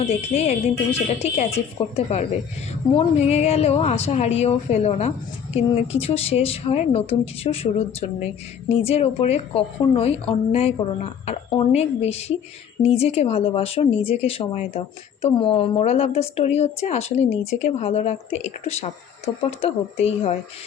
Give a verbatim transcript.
দেখলেই একদিন তুমি সেটা ঠিক অ্যাচিভ করতে পারবে। মন ভেঙে গেলেও আশা হারিয়েও ফেলো না, কিছু শেষ হয় নতুন কিছু শুরুর জন্যই। নিজের ওপরে কখনোই অন্যায় করো না, আর অনেক বেশি নিজেকে ভালোবাসো, নিজেকে সময় দাও। তো মোরাল অফ দ্য স্টোরি হচ্ছে আসলে নিজেকে ভালো রাখতে একটু স্বার্থপর তো হতেই হয়।